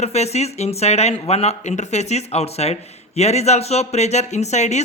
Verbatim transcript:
interface is inside and one interface is outside. Here is also pressure inside is